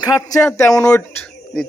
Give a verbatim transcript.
খাচ্ছে তেমন ওয়েট